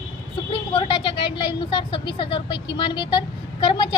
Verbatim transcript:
supreme कोर्टाच्या गाईडलाईननुसार सव्वीस हजार रुपये किमान वेतन, कर्मचारी